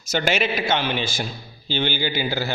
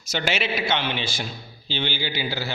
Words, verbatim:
So direct combination, you will get inter